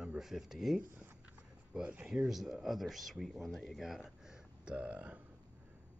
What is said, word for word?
number fifty-eight. But here's the other sweet one that you got, the